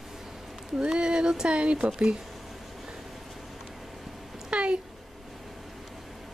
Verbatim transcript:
Little tiny puppy. Hi.